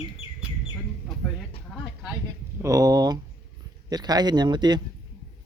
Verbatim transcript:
เพิ่นเอาไปเฮ็ดขายขายเฮ็ดโอ้เฮ็ดขายเฮ็ดหยังบ่ติ